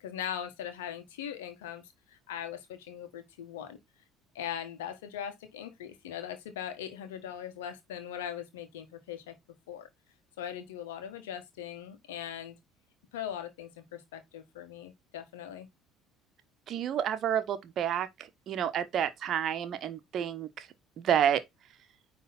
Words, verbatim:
because now instead of having two incomes, I was switching over to one. And that's a drastic increase. You know, that's about eight hundred dollars less than what I was making per paycheck before. So I had to do a lot of adjusting and put a lot of things in perspective for me, definitely. Do you ever look back, you know, at that time and think that